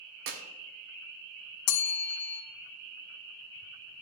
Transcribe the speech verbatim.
(no speech)